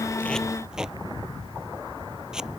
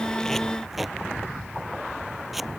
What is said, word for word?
(no speech)